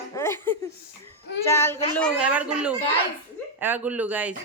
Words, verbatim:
চাল গুল্লু এবার গুল্লু এবার গুল্লু গাইস